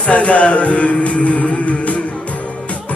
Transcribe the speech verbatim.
下がる